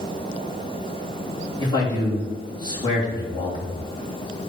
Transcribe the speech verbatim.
If I do, swear to me, Walter.